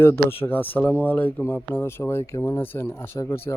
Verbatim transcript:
প্রিয় দর্শক, আসসালামু আলাইকুম। আপনারা সবাই কেমন আছেন? আশা করছি